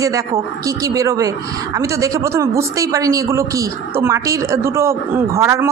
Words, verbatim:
যে দেখো কি কি বেরোবে, আমি তো দেখে প্রথমে বুঝতেই পারিনি এগুলো কি। তো মাটির দুটো ঘড়ার